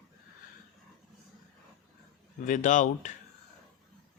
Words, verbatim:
without